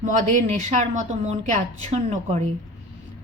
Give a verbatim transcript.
মদের নেশার মতো মনকে আচ্ছন্ন করে।